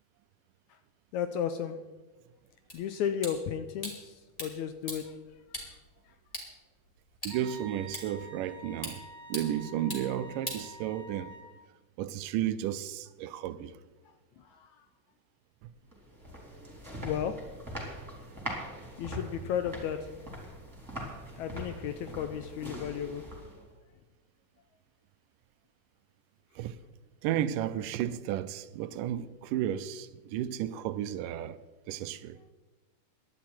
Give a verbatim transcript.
That's awesome. Do you sell your paintings or just do it? Just for myself right now. Maybe someday I'll try to sell them, but it's really just a hobby. Well, you should be proud of that. Having a creative hobby is really valuable. Thanks, I appreciate that. But I'm curious, do you think hobbies are necessary?